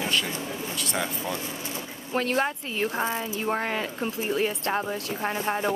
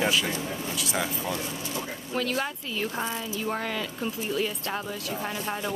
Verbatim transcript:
bullshit. I just had fun. Okay. When you got to UConn, you weren't completely established. You kind of had to